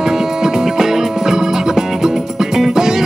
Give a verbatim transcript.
(no speech)